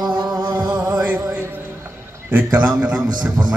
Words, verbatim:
एक कलाम की मुझसे फरमाइश